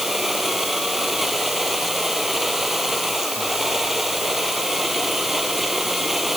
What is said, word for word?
(no speech)